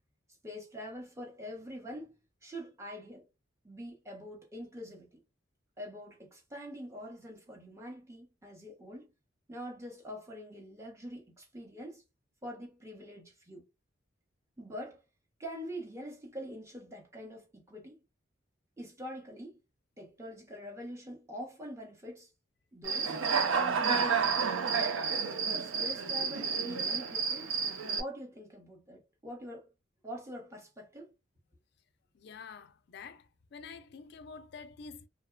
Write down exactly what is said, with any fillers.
Space travel for everyone should ideal be about inclusivity, about expanding horizon for humanity as a whole, not just offering a luxury experience for the privileged few. But can we realistically ensure that kind of equity? Historically, technological revolution often benefits those but space travel feels any different. What do you think about that? What your what's your perspective? Yeah, that when I think about that, these